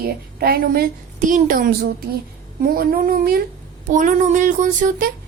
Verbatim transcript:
है। ट्राइनोमियल तीन टर्म्स होती हैं। मोनोनोमियल, पोलोनोमियल कौन से होते हैं?